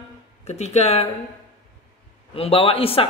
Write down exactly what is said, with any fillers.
ketika membawa Ishak